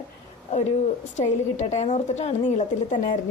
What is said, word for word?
ഒരു സ്റ്റൈൽ കിട്ടട്ടെ എന്ന് ഓർത്തിട്ടാണ് നീളത്തിൽ തന്നെ അരിഞ്ഞു